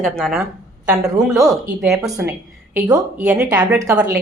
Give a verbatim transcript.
కదా నాన్న, తన రూమ్లో ఈ పేపర్స్ ఉన్నాయి, ఇగో ఇవన్నీ ట్యాబ్లెట్ కవర్లే,